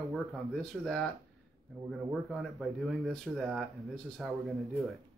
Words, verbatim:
work on this or that, and we're going to work on it by doing this or that, and this is how we're going to do it.